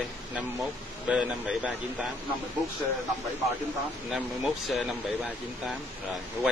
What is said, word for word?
năm mốt B năm bảy ba chín tám, năm mươi mốt C năm bảy ba chín tám, năm mươi mốt C năm bảy ba chín tám. Rồi quay